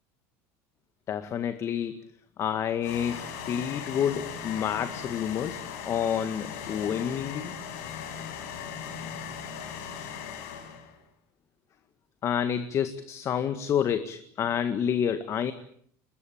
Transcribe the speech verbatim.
Definitely, I Fleetwood Mac's rumors on Winley, and it just sounds so rich and layered. I